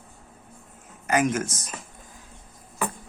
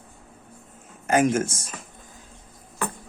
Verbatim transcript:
angles.